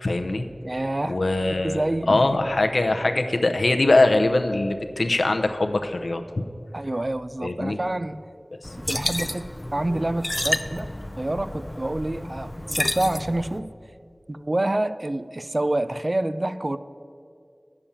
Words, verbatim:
فاهمني؟ ياه، و زي اه حاجه حاجه كده، هي دي بقى غالبا اللي بتنشئ عندك حبك للرياضه. ايوه ايوه بالظبط. انا فاهمني؟ فعلا بس. كنت بحب حته عندي لعبه ذكريات كده صغيره، كنت بقول ايه هاخد ساعه عشان اشوف جواها ال- السواق. تخيل الضحك